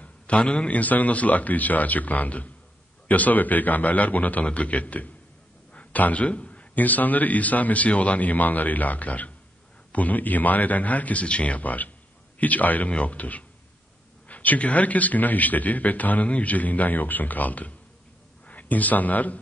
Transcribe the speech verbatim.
Tanrı'nın insanı nasıl aklayacağı açıklandı. Yasa ve peygamberler buna tanıklık etti. Tanrı, insanları İsa Mesih'e olan imanlarıyla aklar. Bunu iman eden herkes için yapar. Hiç ayrımı yoktur. Çünkü herkes günah işledi ve Tanrı'nın yüceliğinden yoksun kaldı. İnsanlar,